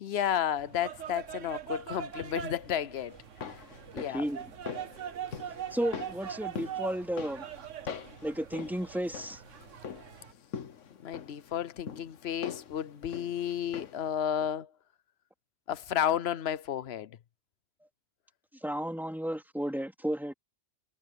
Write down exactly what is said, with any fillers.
Yeah, that's that's an awkward compliment that I get. Yeah. Deal. So, what's your default uh, like a thinking face? My default thinking face would be uh, a frown on my forehead. Frown on your forehead. Forehead.